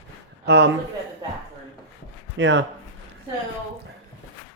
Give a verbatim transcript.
Um, Look at the bathroom. Yeah. So